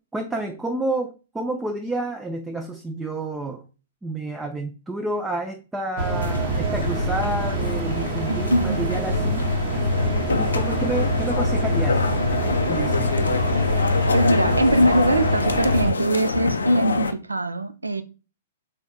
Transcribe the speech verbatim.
Cuéntame, ¿cómo, cómo podría, en este caso, si yo me aventuro a esta, esta cruzada de difundir material así, ¿cómo, cómo- qué me, qué me aconsejarías en eso? Mira, en este momento, como tú dices, es complicado.